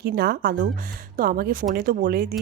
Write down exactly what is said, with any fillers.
কি না আদৌ, তো আমাকে ফোনে তো বলেই দিয়ে